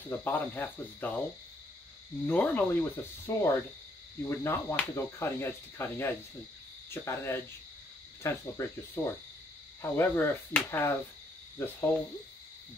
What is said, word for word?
so the bottom half was dull. Normally with a sword, you would not want to go cutting edge to cutting edge. It's going to chip out an edge, potential to break your sword. However, if you have this whole